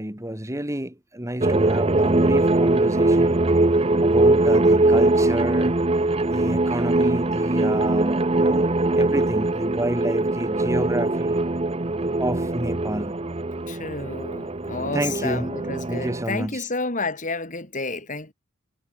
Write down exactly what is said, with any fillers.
It was really nice to have a brief conversation about uh, the culture, the economy, the uh, you know everything, the wildlife, the geography of Nepal. True. Thank Awesome. you. It was Thank you good. so Thank you much. so much. You have a good day. Thank